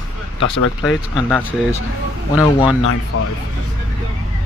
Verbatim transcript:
That's the reg plate, and that is one oh one nine five.